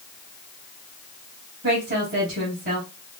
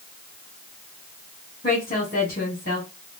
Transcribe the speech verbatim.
Drakestail said to himself,